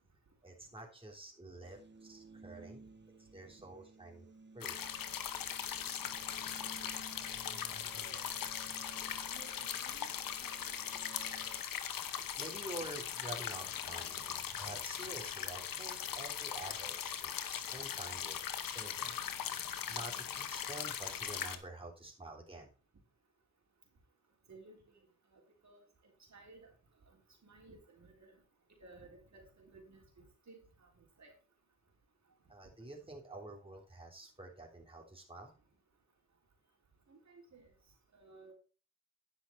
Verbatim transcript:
It's not just lips curling, it's their souls shining free. Maybe you're growing up on, uh, seriously, I think every adult should spend time with children. Not to teach them, but to remember how to smile again. Absolutely, uh, because a child uh, smile is a mirror. It uh, reflects the goodness we still have inside. Uh, do you think our world has forgotten how to smile? Sometimes yes, uh,